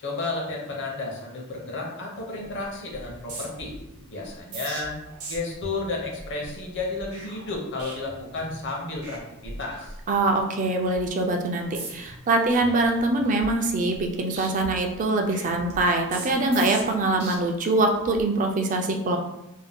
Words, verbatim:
Coba latihan penanda sambil bergerak atau berinteraksi dengan properti. Biasanya, gestur dan ekspresi jadi lebih hidup kalau dilakukan sambil beraktivitas. Ah, oke, boleh dicoba tuh nanti. Latihan bareng temen memang sih bikin suasana itu lebih santai. Tapi ada nggak ya pengalaman lucu waktu improvisasi kelompok?